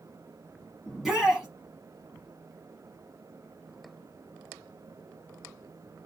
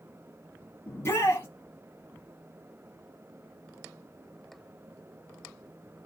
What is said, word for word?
Good.